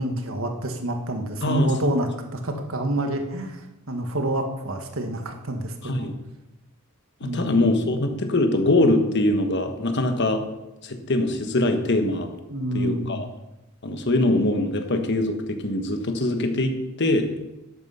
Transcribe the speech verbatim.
任期が終わってしまったので、そのああ、後どうなっそうなんですか。たかとか、あんまりあのフォローアップはしていなかったんですけど、はい。まあ、ただもうそうなってくると、ゴールっていうのがなかなか設定もしづらいテーマうというか、ん、あのそういうのを思うので、やっぱり継続的にずっと続けていって、